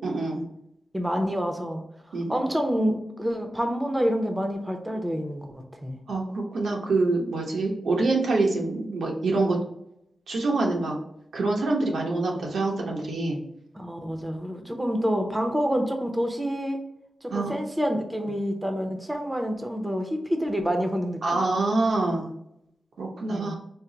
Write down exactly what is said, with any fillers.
응, 이 많이 와서 응, 응. 엄청 그 반문화 이런 게 많이 발달되어 있는 것 같아. 아, 그렇구나. 그, 뭐지? 오리엔탈리즘, 뭐, 이런 거 추종하는 막 그런 사람들이 많이 오나 보다, 서양 사람들이. 어, 맞아. 그리고 조금 더, 방콕은 조금 도시, 조금 아, 센시한 느낌이 있다면, 치앙마이는 좀 더 히피들이 많이 오는 느낌? 아, 그렇구나. 응.